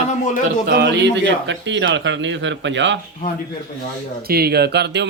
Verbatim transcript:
ਮੁੱਲ ਦੋ ਦੋ ਮੁੱਲ ਜੇ ਕੱਟੀ ਨਾਲ ਖੜਨੀ ਫਿਰ ਪੰਜਾਹ। ਹਾਂਜੀ ਫਿਰ ਪੰਜਾਹ ਹਜ਼ਾਰ ਠੀਕ ਹੈ ਕਰ ਦਿਓ।